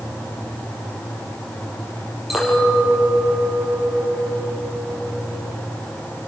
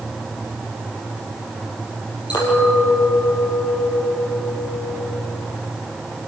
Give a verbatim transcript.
(no speech)